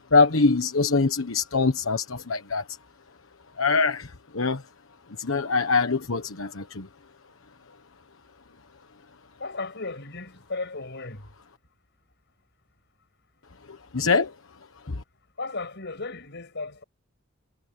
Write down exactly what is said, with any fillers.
Probably he's also into the stunts and stuff like that. Ah, well, it's not. I, I look forward to that actually. Fast and Furious begin started from when? You said? Fast and Furious, when did they start from?